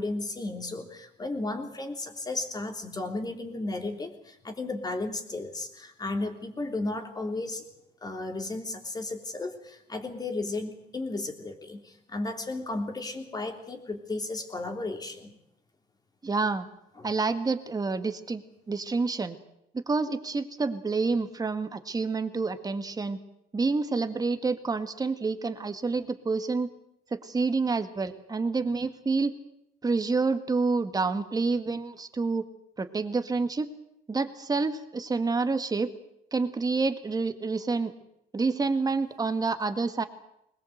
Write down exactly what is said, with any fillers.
scene. So when one friend's success starts dominating the narrative, I think the balance stills, and uh, people do not always uh, resent success itself. I think they resent invisibility, and that's when competition quietly replaces collaboration. Yeah, I like that uh, distinct distinction because it shifts the blame from achievement to attention. Being celebrated constantly can isolate the person succeeding as well, and they may feel pressured to downplay wins to protect the friendship. That self scenario shape can create re- resent- resentment on the other side.